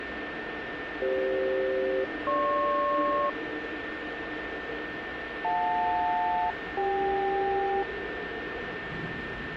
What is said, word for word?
(no speech)